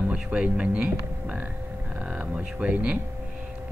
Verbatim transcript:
một vây mình nhé mà một vây nhé